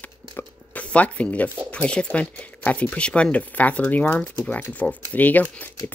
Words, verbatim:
flexing the push shift button, faster you push button, the faster the arms move back and forth. So there you go. It's